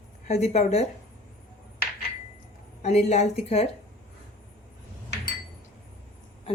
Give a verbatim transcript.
हळदी पावडर आणि लाल तिखट